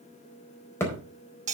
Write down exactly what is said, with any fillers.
(no speech)